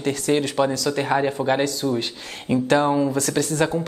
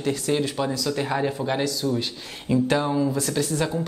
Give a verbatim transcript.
terceiros podem soterrar e afogar as suas. Então você precisa acompanhar